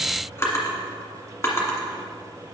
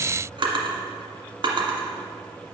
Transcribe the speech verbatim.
(no speech)